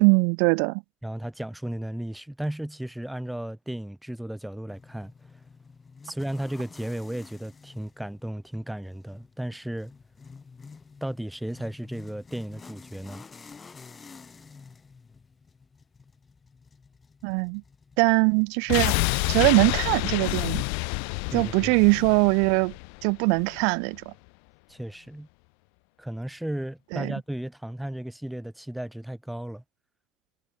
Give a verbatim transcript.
嗯，对的。然后他讲述那段历史。但是其实按照电影制作的角度来看，虽然他这个结尾我也觉得挺感动、挺感人的，但是到底谁才是这个电影的主角呢？嗯，但就是觉得能看这个电影，就不至于说我觉得就不能看那种。确实，可能是大家对。对于《唐探》这个系列的期待值太高了。